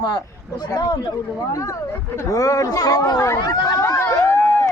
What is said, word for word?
Let's go! Let's go!